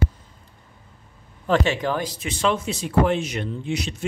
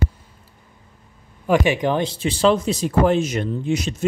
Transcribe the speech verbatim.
Okay guys, to solve this equation, you should